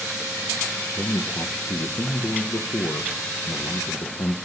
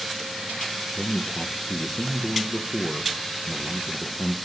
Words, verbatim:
When you have to do the same doing before, no longer become